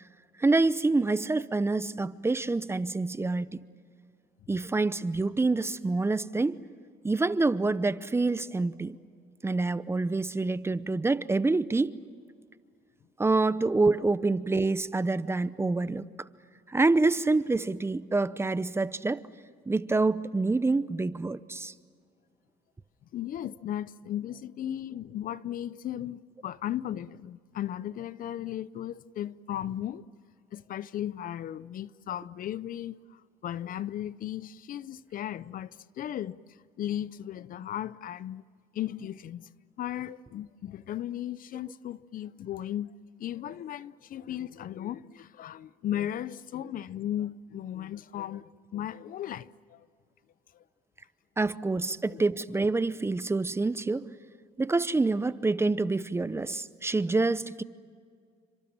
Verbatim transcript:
And I see myself in his uh, patience and sincerity. He finds beauty in the smallest thing, even the word that feels empty. And I have always related to that ability uh, to hold open place other than overlook. And his simplicity uh, carries such depth without needing big words. Yes, that simplicity what makes him for- unforgettable. Another character I relate to is Tip from Home, especially her mix of bravery, vulnerability. She's scared but still leads with the heart and institutions. Her determinations to keep going even when she feels alone mirrors so many moments from my own life. Of course, a Tip's bravery feels so sincere because she never pretend to be fearless. She just